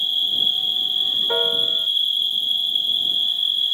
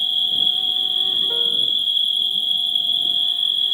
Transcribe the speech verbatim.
(no speech)